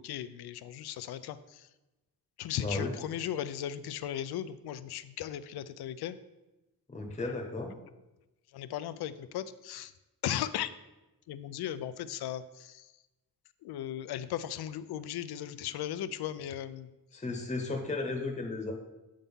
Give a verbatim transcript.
OK, mais genre juste ça s'arrête là. Le truc c'est Bah que oui. premier jour, elle les a ajoutées sur les réseaux, donc moi je me suis gavé pris la tête avec elle. OK, d'accord. J'en ai parlé un peu avec mes potes. Ils m'ont dit, heu, bah, en fait ça heu, elle est pas forcément obli obligée de les ajouter sur les réseaux, tu vois? Mais, hem C'est c'est sur quel réseau qu'elle les a?